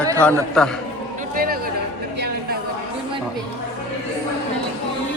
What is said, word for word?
ਖਾਣ ਨੱਤਾ